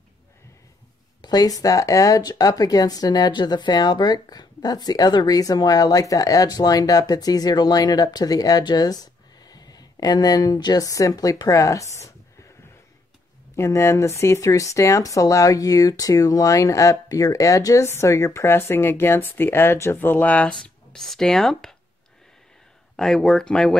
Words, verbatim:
Place that edge up against an edge of the fabric. That's the other reason why I like that edge lined up. It's easier to line it up to the edges. And then just simply press. And then the see-through stamps allow you to line up your edges, so you're pressing against the edge of the last stamp. I work my way